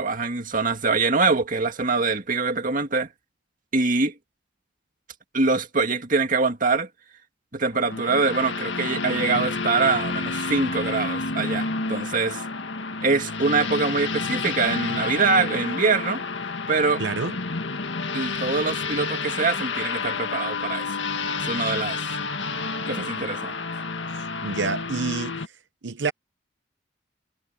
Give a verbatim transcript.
trabajan en zonas de Valle Nuevo, que es la zona del pico que te comenté, y los proyectos tienen que aguantar de temperatura de, bueno, creo que ha llegado a estar a menos cinco grados allá. Entonces, es una época muy específica en Navidad, en invierno, pero claro. Y todos los pilotos que se hacen tienen que estar preparados para eso. Es una de las cosas interesantes. Ya, y, y claro.